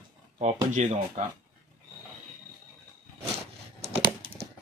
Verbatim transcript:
Open ചെയ്ത് നോക്കാം.